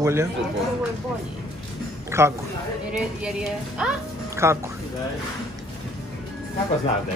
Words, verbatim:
Bolje. Ovo je bolje. Kako? Jer je, jer je... A? Kako? Kako znaš da je